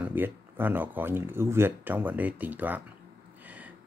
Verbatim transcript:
biết và nó có những ưu việt trong vấn đề tính toán.